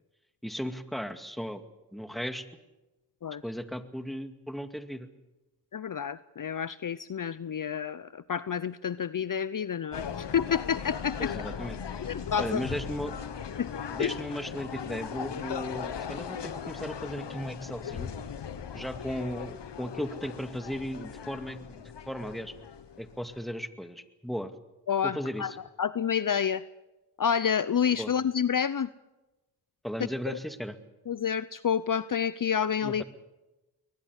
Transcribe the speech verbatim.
E se eu me focar só no resto, pois. Depois acabo por, por não ter vida. É verdade, eu acho que é isso mesmo. E a, a parte mais importante da vida é a vida, não é? Exatamente. Olha, mas deste-me deste uma excelente ideia. Vou, vou, vou ter que começar a fazer aqui um Excelzinho, já com, com aquilo que tenho para fazer e de forma, de que forma, aliás, é que posso fazer as coisas. Boa, Boa vou fazer isso. Ótima ideia. Olha, Luís, Boa. falamos em breve? Falamos tenho em breve, sim, senhora. Fazer, desculpa, tenho aqui alguém ali.